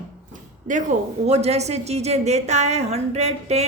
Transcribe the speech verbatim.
देखो वो जैसे चीज़ें देता है हंड्रेड टेन